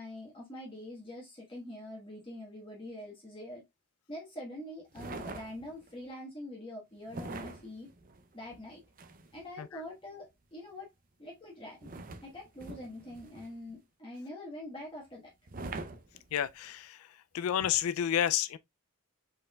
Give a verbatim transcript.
my of my days just sitting here breathing everybody else's air. Then suddenly a random freelancing video appeared on my feed that night, and I thought, uh, you know what? Let me try. I can't lose anything, and I never went back after that. Yeah, to be honest with you, yes,